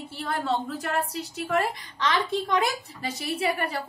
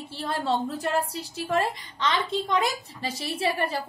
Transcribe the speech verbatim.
কি হয় মগ্নচারা সৃষ্টি করে আর কি করে না সেই জায়গা যখন